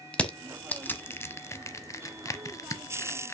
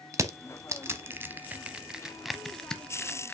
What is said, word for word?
(no speech)